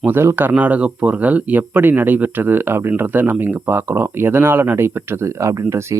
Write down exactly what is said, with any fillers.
முதல் கர்நாடக போர்கள் எப்படி நடைபெற்றது அப்படின்றத நம்ம இங்கே பார்க்குறோம். எதனால் நடைபெற்றது அப்படின்ற செய்தி